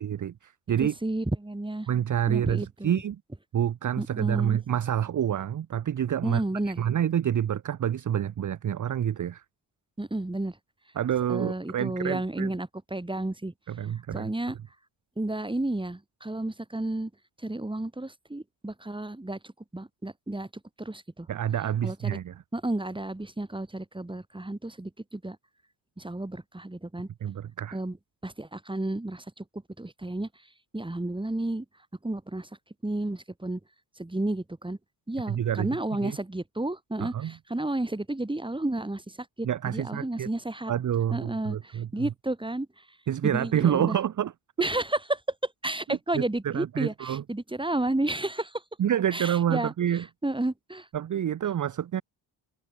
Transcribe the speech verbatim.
diri. Jadi Itu sih pengennya mencari nyampe itu. rezeki bukan sekedar Mm-mm. me- masalah uang, tapi juga ma- Mm-mm, bener. bagaimana itu jadi berkah bagi sebanyak-banyaknya orang gitu ya. Mm-mm, bener. Se- Aduh, itu keren keren yang keren ingin aku pegang sih. keren keren. Soalnya keren. nggak ini ya, kalau misalkan cari uang terus ti bakal nggak cukup bang, nggak nggak cukup terus gitu. Gak ada Kalau habisnya cari ya. Heeh, nggak ada habisnya kalau cari keberkahan tuh sedikit juga Insya Allah berkah gitu kan. Yang berkah. Em, pasti akan merasa cukup gitu. Ih, kayaknya ya alhamdulillah nih aku nggak pernah sakit nih meskipun segini gitu kan. Iya, Itu juga karena rezeki. uangnya segitu, heeh, Heeh. karena uangnya segitu jadi Allah nggak ngasih sakit, Nggak jadi kasih Allah sakit. ngasihnya sehat, Waduh, heeh, betul, betul, betul. gitu kan. Jadi Inspiratif ya loh. udah. Eh kok jadi gitu ya? Inspiratif loh. Jadi ceramah nih. Enggak, gak ceramah, Ya, tapi heeh, tapi itu maksudnya